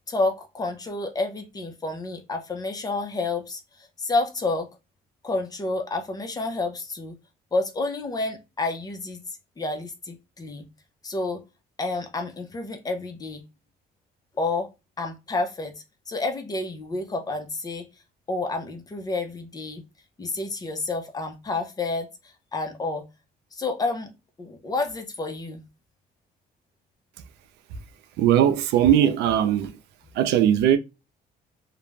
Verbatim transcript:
talk control everything for me. Affirmation helps, self talk control, affirmation helps too, but only when I use it realistically. So um I'm improving every day, or I'm perfect. So every day you wake up and say, oh, I'm improving every day. You say to yourself, I'm perfect and all. So um what's it for you? Well, for me, um, actually, it's very